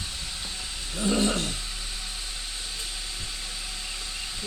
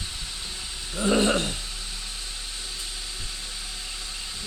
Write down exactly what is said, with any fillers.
(no speech)